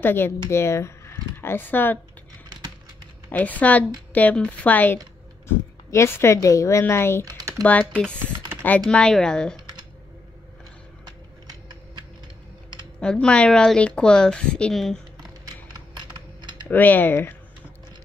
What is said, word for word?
again there. I saw I saw them fight yesterday when I bought this Admiral. Admiral equals in rare.